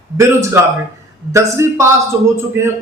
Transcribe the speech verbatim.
बेरोजगार हैं, दसवीं पास जो हो चुके हैं